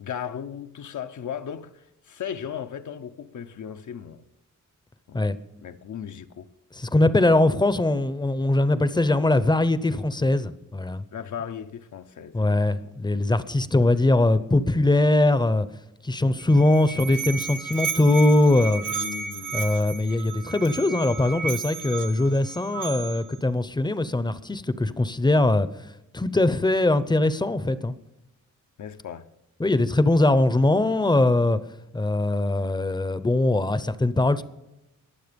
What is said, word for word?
Garou, tout ça, tu vois. Donc, ces gens, en fait, ont beaucoup influencé mon, Ouais. mes goûts musicaux. C'est ce qu'on appelle, alors en France, on, on- on appelle ça généralement la variété française. Voilà. La variété française. Ouais, les, les artistes, on va dire, euh, populaires, euh, qui chantent souvent sur des thèmes sentimentaux. euh, euh, mais il y, a il y a des très bonnes choses, hein. Alors par exemple, c'est vrai que Joe Dassin, euh, que tu as mentionné, moi c'est un artiste que je considère euh, tout à fait intéressant en fait, hein. N'est-ce pas? Oui, il y a des très bons arrangements. euh, euh, bon, à certaines paroles